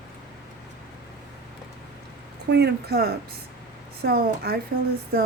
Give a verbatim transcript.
Queen of Cups. So I feel as though